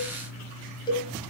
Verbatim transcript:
(no speech)